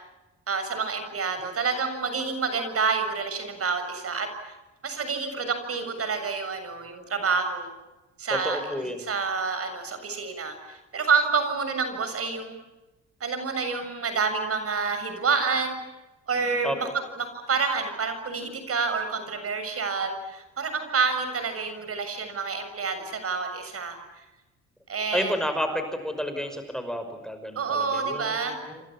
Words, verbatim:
ah, sa mga empleyado, talagang magiging maganda yung relasyon ng bawat isa at mas magiging produktibo talaga yung ano, yung trabaho Totoo sa po yan. sa ano, sa opisina. Pero kung ang pamumuno ng boss ay yung alam mo na yung madaming mga hidwaan or Opo. maka mak parang ano, parang pulitika or controversial, parang ang pangit talaga yung relasyon ng mga empleyado sa bawat isa. Ayun po, And nakakaapekto po talaga yun sa trabaho pagka gano'n talaga, oo, 'di yung ba?